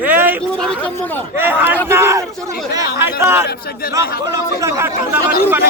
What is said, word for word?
লক্ষ লক্ষ টাকা চাঁদাবাজি করে